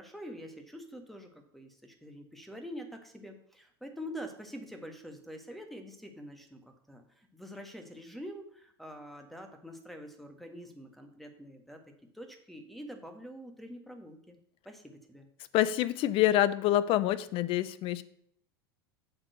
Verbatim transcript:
хорошо, и я себя чувствую тоже, как бы и с точки зрения пищеварения так себе. Поэтому да, спасибо тебе большое за твои советы. Я действительно начну как-то возвращать режим, а, да, так настраивать свой организм на конкретные, да, такие точки и добавлю утренние прогулки. Спасибо тебе. Спасибо тебе, рада была помочь. Надеюсь, мы еще